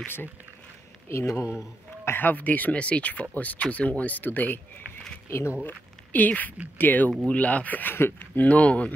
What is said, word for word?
You know, I have this message for us chosen ones today. You know, if they will have known